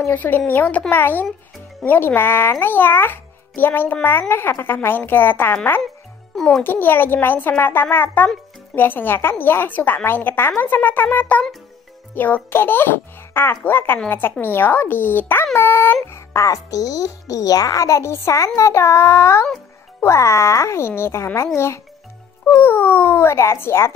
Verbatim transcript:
nyusulin Mio untuk main. Mio di mana ya? Dia main kemana? Apakah main ke taman? Mungkin dia lagi main sama Tamatom. Biasanya kan dia suka main ke taman sama Tamatom. Ya oke deh, aku akan mengecek Mio di taman. Pasti dia ada di sana dong. Wah, ini tamannya. Uh, ada si Ata